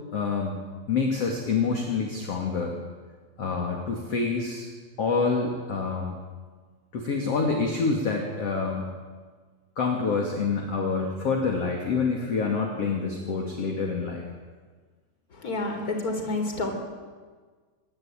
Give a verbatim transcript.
uh, makes us emotionally stronger uh, to face all uh, to face all the issues that uh, come to us in our further life, even if we are not playing the sports later in life. Yeah, that was nice talk.